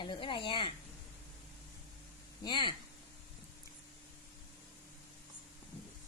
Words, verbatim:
lưỡi ra nha nha.